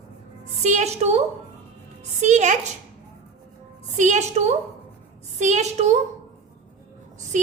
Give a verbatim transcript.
C H two, C H, C H two, C H two,